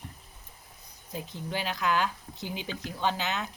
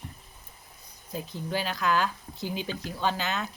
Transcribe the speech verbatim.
ใส่ขิงด้วยนะคะขิงนี่เป็นขิงอ่อนนะ